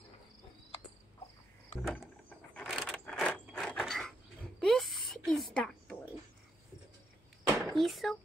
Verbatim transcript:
This is Dark Boy. He's so